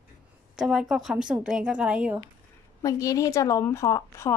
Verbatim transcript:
จะวัดกับความสูงตัวเองก็กระไรอยู่เมื่อกี้ที่จะล้มเพราะพอ